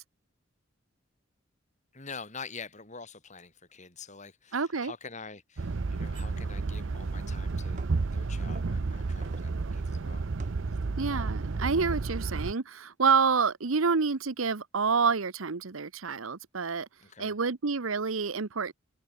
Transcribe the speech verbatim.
No, not yet, but we're also planning for kids, so, like, Okay. how can I you know, how can I give all my time to their child while while trying to plan for kids as well? Is the Yeah, I hear what you're saying. Well, you don't need to give all your time to their child, but it Okay. would be really important